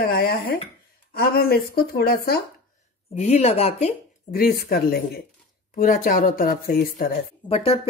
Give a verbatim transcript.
लगाया है। अब हम इसको थोड़ा सा घी लगा के ग्रीस कर लेंगे पूरा चारों तरफ से। इस तरह से बटर